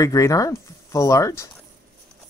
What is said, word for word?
Great art, full art.